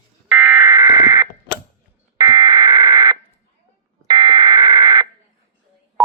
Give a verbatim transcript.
(no speech)